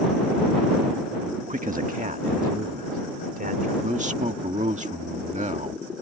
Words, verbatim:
Quick as a cat in his movements. Dad, real smoke arose from him now.